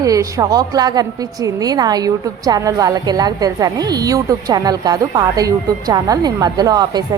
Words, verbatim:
Shock లాగా అనిపించింది నా యూట్యూబ్ ఛానల్ వాళ్ళకి ఎలాగ తెలుసని. ఈ యూట్యూబ్ ఛానల్ కాదు, పాత యూట్యూబ్ ఛానల్ నేను మధ్యలో ఆపేసాను.